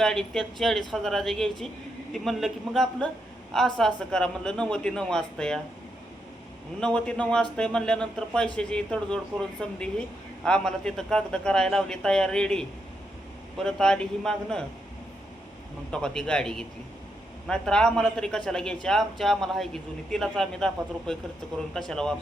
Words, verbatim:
गाडी त्यात चाळीस हजाराची घ्यायची. ती म्हणलं की मग आपलं असं असं करा. म्हणलं नव्वद ते नऊ असतं या नव्वद ते नऊ असतंय म्हणल्यानंतर पैशाची तडजोड करून समधी ही आम्हाला तिथं कागद करायला लावली तयार रेडी. परत आली ही मागणं. मग तो ती गाडी घेतली. नाहीतर आम्हाला तरी कशाला घ्यायची. आमच्या आम्हाला आहे की जुनी. तिलाच आम्ही दहा पाच रुपये खर्च करून कशाला वापर